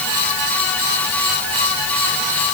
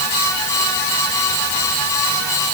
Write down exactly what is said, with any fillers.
(no speech)